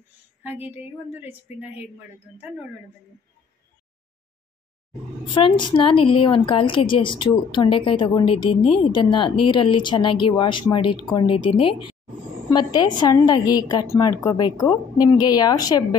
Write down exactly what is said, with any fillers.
ಹಾಗಿದ್ರೆ ಈ ಒಂದು ರೆಸಿಪಿನ ಹೇಗೆ ಮಾಡೋದು ಅಂತ ನೋಡೋಣ ಬನ್ನಿ ಫ್ರೆಂಡ್ಸ್. ನಾನಿಲ್ಲಿ ಒಂದು ಕಾಲು ಕೆ ಜಿಯಷ್ಟು ತೊಂಡೆಕಾಯಿ ತೊಗೊಂಡಿದ್ದೀನಿ. ಇದನ್ನು ನೀರಲ್ಲಿ ಚೆನ್ನಾಗಿ ವಾಶ್ ಮಾಡಿ ಇಟ್ಕೊಂಡಿದ್ದೀನಿ. ಮತ್ತು ಸಣ್ಣದಾಗಿ ಕಟ್ ಮಾಡ್ಕೋಬೇಕು. ನಿಮಗೆ ಯಾವ ಶೇಪ್